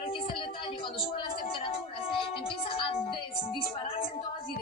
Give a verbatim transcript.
Aquí está el detalle, cuando suben las temperaturas, empieza a des dispararse en todas direcciones.